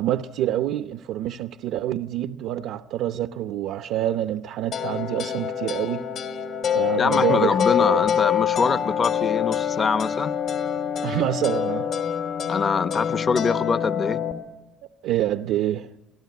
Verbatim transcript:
معلومات كتير قوي، انفورميشن كتير قوي جديد، وارجع اضطر اذاكره عشان الامتحانات عندي اصلا كتير قوي. يا عم احمد ربنا، انت مشوارك بتقعد فيه ايه؟ نص ساعة مثلا؟ مثلا انا انت عارف مشواري بياخد وقت قد ايه؟ ايه قد ايه؟